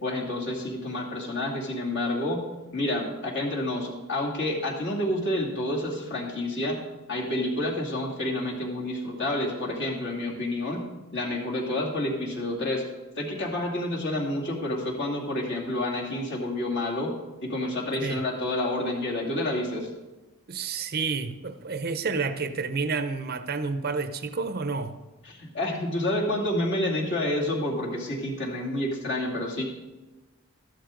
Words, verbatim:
pues entonces sí tu mal personaje. Sin embargo, mira, acá entre nos, aunque a ti no te guste del todo esas franquicias, hay películas que son genuinamente muy disfrutables. Por ejemplo, en mi opinión, la mejor de todas fue el episodio tres. Sé que capaz a ti no te suena mucho, pero fue cuando, por ejemplo, Anakin se volvió malo y comenzó a traicionar sí. a toda la Orden Jedi. ¿Tú te la viste? Sí, ¿es esa en la que terminan matando un par de chicos o no? ¿Tú sabes cuántos memes le han hecho a eso? Por, porque sí, internet es muy extraño, pero sí.